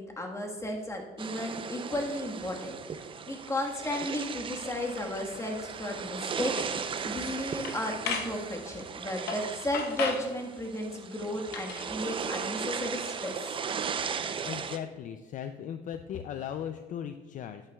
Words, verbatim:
Ourselves are even equally important. We constantly criticize ourselves for mistakes, believe our imperfection, but that self-judgment prevents growth and creates unnecessary stress. Exactly. Self empathy allows us to recharge.